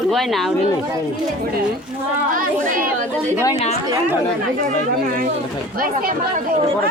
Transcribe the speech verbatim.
গয়না গয়না